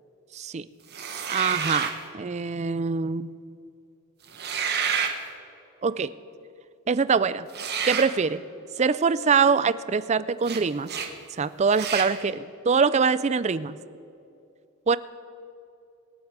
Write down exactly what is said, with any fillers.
Sì. Ah-ah. Em, ok, esta está buena. ¿Qué prefieres? ¿Ser forzado a expresarte con rimas? O sea, todas las palabras que, todo lo que vas a decir en rimas. Pues